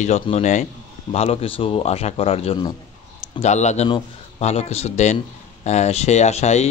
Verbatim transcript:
যত্ন নেয় ভালো কিছু আশা করার জন্য। আল্লাহ যেন ভালো কিছু দেন সেই আশাই